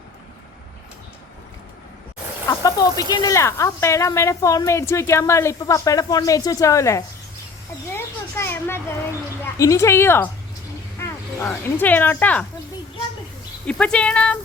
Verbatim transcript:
അപ്പ പോപ്പിക്കണ്ടല്ല അപ്പയുടെ അമ്മയുടെ ഫോൺ മേടിച്ചു വെക്കാൻ പാടില്ല. ഇപ്പൊ പപ്പയുടെ ഫോൺ മേടിച്ചു വെച്ചാവല്ലേ? ഇനി ചെയ്യോ? ഇനി ചെയ്യണോട്ടാ? ഇപ്പൊ ചെയ്യണം.